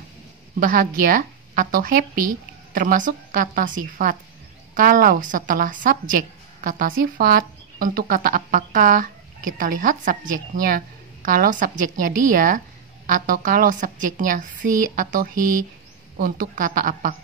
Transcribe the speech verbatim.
Bahagia atau happy termasuk kata sifat. Kalau setelah subjek kata sifat, untuk kata apakah kita lihat subjeknya. Kalau subjeknya dia, atau kalau subjeknya she atau he, untuk kata apakah.